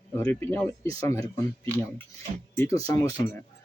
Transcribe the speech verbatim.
гри підняли і сам геркон підняли. І тут саме основне.